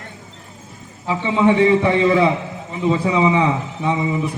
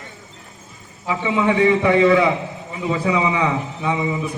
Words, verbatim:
ಅಕ್ಕ ಮಹಾದೇವಿ ತಾಯಿಯವರ ಒಂದು ವಚನವನ್ನ ನಾನು ಒಂದು